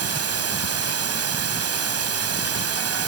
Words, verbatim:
(no speech)